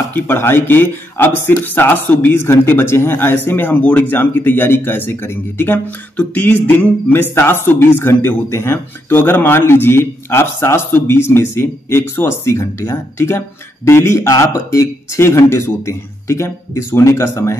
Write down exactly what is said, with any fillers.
आपकी पढ़ाई के अब सिर्फ सात सौ बीस घंटे बचे हैं। ऐसे में हम बोर्ड एग्जाम की तैयारी कैसे करेंगे? ठीक है, तो तीस दिन में सात सौ बीस घंटे होते हैं। तो अगर मान लीजिए आप सात सौ बीस में से एक सौ अस्सी घंटे हैं, ठीक है, डेली आप एक छह घंटे सोते हैं, ठीक है, ये सोने का समय है।